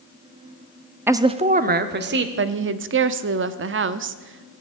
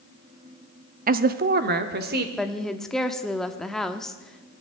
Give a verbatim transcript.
As the former proceeded. But he had scarcely left the house